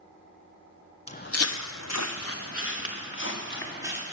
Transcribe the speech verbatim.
(no speech)